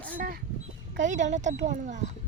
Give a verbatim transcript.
கை தானே தட்டுவானுங்க.